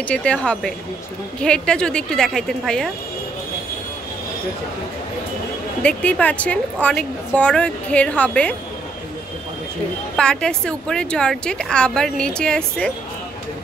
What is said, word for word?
যেতে হবে। ঘেরটা যদি একটু দেখাইতেন ভাইয়া। দেখতেই পাচ্ছেন অনেক বড় ঘের হবে। পাট আসছে উপরে জর্জেট, আবার নিচে আসছে